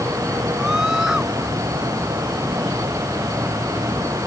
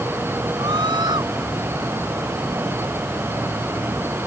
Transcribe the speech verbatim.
(no speech)